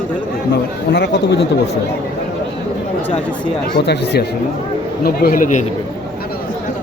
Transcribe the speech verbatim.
ওনারা কত পর্যন্ত বলছে? পঁচাশি ছিয়াশি পঁচাশি ছিয়াশি না, নব্বই হলে দিয়ে দেবে।